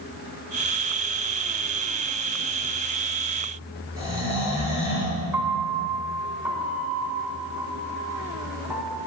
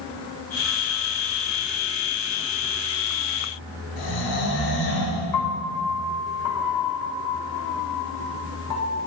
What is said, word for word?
(no speech)